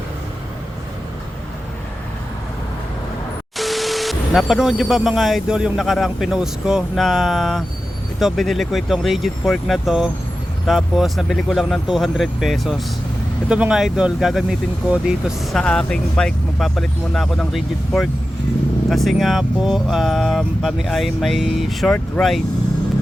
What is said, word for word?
Napanood nyo ba mga idol yung nakaraang pinost ko na ito, binili ko itong rigid fork na to, tapos nabili ko lang ng two hundred pesos. Ito mga idol, gagamitin ko dito sa aking bike. Magpapalit muna ako ng rigid fork kasi nga po um, kami ay may short ride